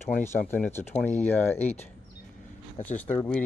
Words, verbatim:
twenty something. It's a twenty-eight. That's his third weeding.